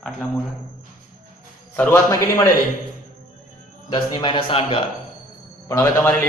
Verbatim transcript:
આટલા મોલાર. શરૂઆતમાં કેટલી મળેલી? દસ ની માઇનસ આઠ ઘાત. પણ હવે તમારે